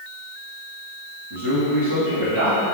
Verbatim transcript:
Resume police looking, but now